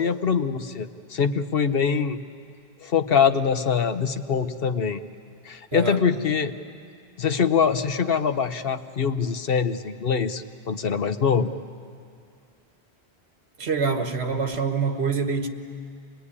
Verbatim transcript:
e a pronúncia. Sempre fui bem focado nessa, nesse ponto também. E até porque você, chegou a, você chegava a baixar filmes e séries em inglês quando você era mais novo? Chegava, chegava a baixar alguma coisa e daí